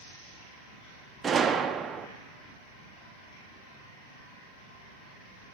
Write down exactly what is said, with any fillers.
(no speech)